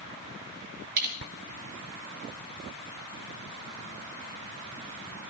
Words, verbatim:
(no speech)